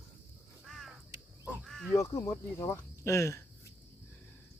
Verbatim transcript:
เหยื่อคือมดดีใช่ปะเออ